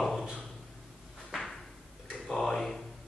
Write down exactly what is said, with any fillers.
out, perché poi